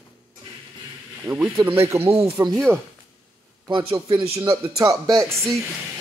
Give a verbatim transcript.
And we finna make a move from here. Poncho finishing up the top back seat.